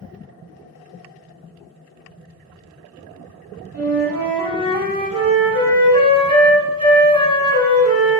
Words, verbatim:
(no speech)